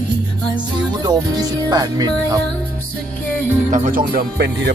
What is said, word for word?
ซีอิ๊วโดมยี่สิบแปดมิลครับแต่กระจงเดิมเป็นที